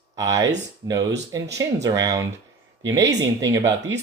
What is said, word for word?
eyes, nose, and chins around. The amazing thing about these